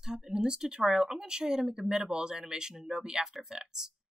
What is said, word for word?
and in this tutorial I'm going to show you how to make a Metaballs animation in Adobe After Effects.